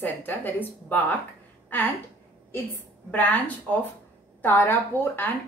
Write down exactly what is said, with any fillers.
center, that is bark, and its branch of Tarapur and